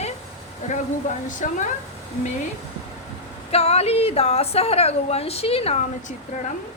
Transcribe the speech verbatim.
रघुवंशम में कालिदास रघुवंशी नाम चित्रणम